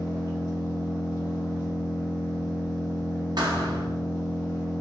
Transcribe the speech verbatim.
(no speech)